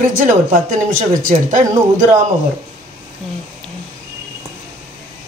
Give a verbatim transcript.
ஃப்ரிட்ஜில் ஒரு பத்து நிமிஷம் வச்சு எடுத்தால் இன்னும் உதிராமல் வரும்.